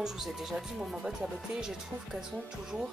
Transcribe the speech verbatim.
Je vous ai déjà dit, moi ma boîte à beauté, je trouve qu'elles sont toujours